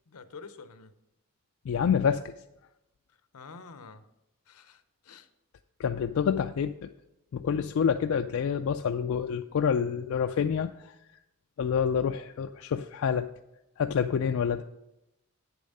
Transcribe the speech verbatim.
ده توريس ولا مين؟ يا عم فاسكيز. اه. كان بيتضغط عليه ب- بكل سهولة كده، تلاقيه بصل الجو- الكرة لرافينيا. الله الله، روح روح شوف حالك، هات لك جونين ولا ده.